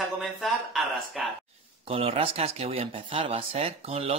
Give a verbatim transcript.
a comenzar a rascar. Con los rascas que voy a empezar va a ser con los